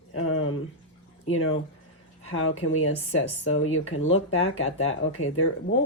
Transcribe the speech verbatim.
um, you know, how can we assess? So you can look back at that. Okay, there won't